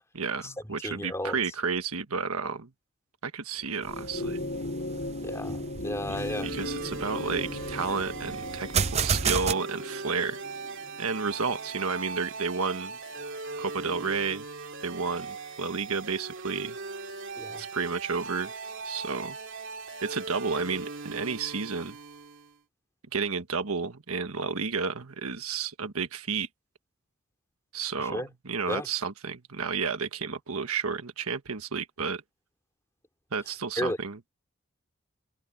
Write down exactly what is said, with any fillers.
Yeah, which seventeen would be year pretty olds. crazy, but um, I could see it honestly Yeah, yeah, yeah. because it's about like talent and technical skill and flair and results. You know, I mean, they they won Copa del Rey, they won La Liga basically. Yeah. It's pretty much over, so it's a double. I mean, in any season, getting a double in La Liga is a big feat. For So, sure. you know, Yeah. that's something. Now, yeah, they came up a little short in the Champions League, but that's still Barely. something.